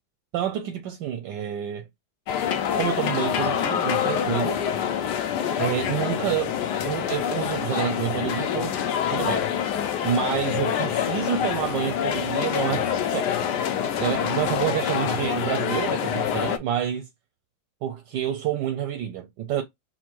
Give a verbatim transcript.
Tanto que, tipo assim, é, como eu tô no meio termo de tranquilo, é, nunca. Eu, eu uso desodorante hoje, eu uso tudo bem. Mas eu preciso tomar banho por dia, não é? Não é uma questão de higiene, já sei, mas porque eu sou muito na virilha. Então,